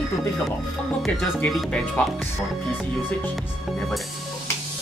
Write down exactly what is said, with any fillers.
To think about, don't look at just gaming benchmarks for P C usage, it's never that simple.